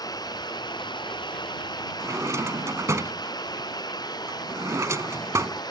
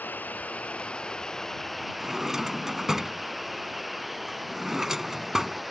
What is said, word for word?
(no speech)